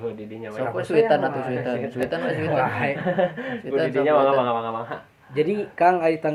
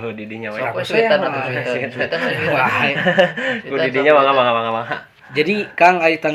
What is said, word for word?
didinya mah. Sok suetan atuh suetan. Suetan suetan. Ku didinya mangga mangga mangga. Jadi Kang aya